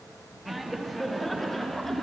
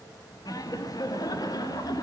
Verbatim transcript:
(no speech)